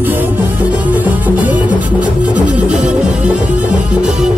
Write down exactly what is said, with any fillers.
(no speech)